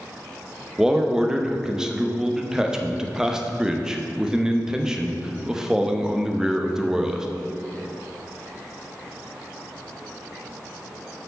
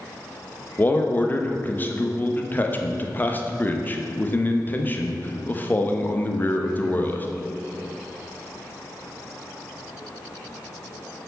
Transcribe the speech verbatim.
Waller ordered a considerable detachment to pass the bridge with an intention of falling on the rear of the Royalists.